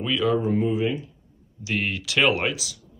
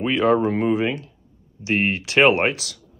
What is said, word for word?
We are removing the tail lights